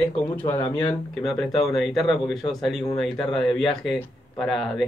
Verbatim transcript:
Agradezco mucho a Damián que me ha prestado una guitarra porque yo salí con una guitarra de viaje para